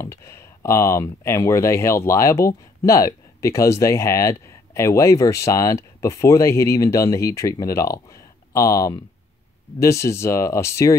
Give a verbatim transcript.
Um, and were they held liable? No, because they had a waiver signed before they had even done the heat treatment at all. Um, this is a, a serious